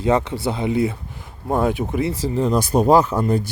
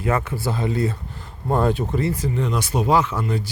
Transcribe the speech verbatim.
Як взагалі мають українці не на словах, а на